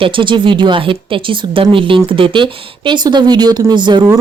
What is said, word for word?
त्याचे जे व्हिडिओ आहेत त्याची सुद्धा मी लिंक देते, ते सुद्धा व्हिडिओ तुम्ही जरूर